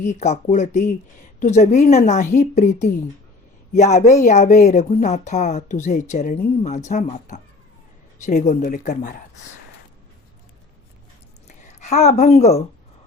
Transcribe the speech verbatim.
काकुळती तुझ वीण नाही प्रीती, यावे यावे रघुनाथा तुझे चरणी माझा माथा. श्री गोंदवलेकर महाराज. हा अभंग